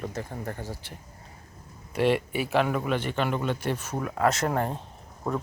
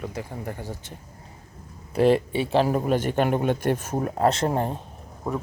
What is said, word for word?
দেখেন দেখা যাচ্ছে। তো এই কাণ্ডগুলো যে কাণ্ডগুলোতে ফুল আসে নাই